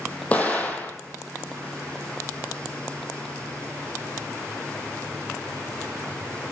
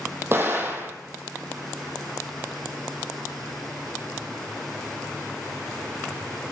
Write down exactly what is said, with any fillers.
(no speech)